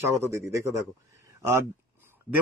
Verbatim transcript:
স্বাগত দিদি, দেখতে থাকো।